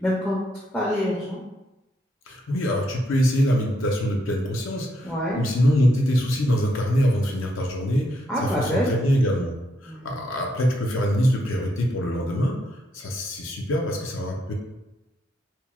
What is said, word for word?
D'accord, tout paraît urgent. Oui, alors tu peux essayer la méditation de pleine conscience Ouais. ou sinon noter tes soucis dans un carnet avant de finir ta journée, Ah, ça pas fonctionne très bête. bien également. Mmh. A Après, tu peux faire une liste de priorités pour le lendemain. Ça, c'est super parce que ça va